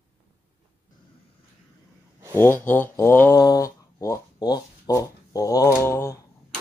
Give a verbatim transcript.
おほほー、おほほほー。